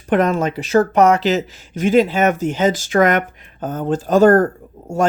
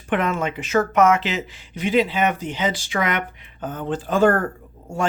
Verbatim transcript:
put on like a shirt pocket. If you didn't have the head strap uh, with other